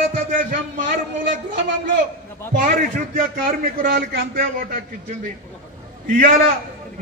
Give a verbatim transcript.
భారతదేశం మారుమూల గ్రామంలో పారిశుద్ధ్య కార్మికురాలికి అంతే ఓటు హక్కు ఇచ్చింది. ఇవాళ